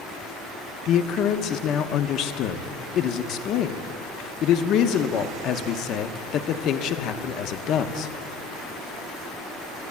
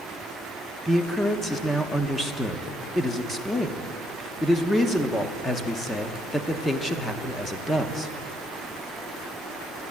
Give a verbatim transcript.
The occurrence is now understood. It is explained. It is reasonable, as we say, that the thing should happen as it does.